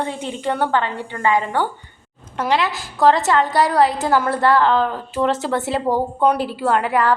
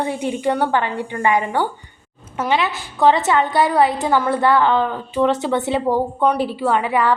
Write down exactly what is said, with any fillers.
തിരിക്കുമെന്നും പറഞ്ഞിട്ടുണ്ടായിരുന്നു. അങ്ങനെ കുറച്ച് ആൾക്കാരുമായിട്ട് നമ്മളിതാ ടൂറിസ്റ്റ് ബസ്സിൽ പോയിക്കൊണ്ടിരിക്കുകയാണ്. രാ